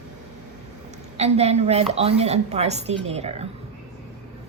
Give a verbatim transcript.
And then red onion and parsley later.